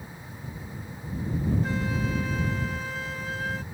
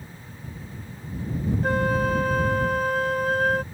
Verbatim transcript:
(no speech)